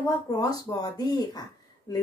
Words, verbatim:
ว่า cross body ค่ะ